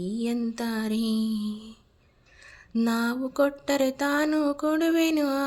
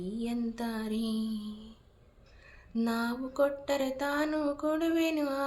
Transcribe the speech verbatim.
ಎಂತಾರೆ ನಾವು ಕೊಟ್ಟರೆ ತಾನು ಕೊಡುವೆನು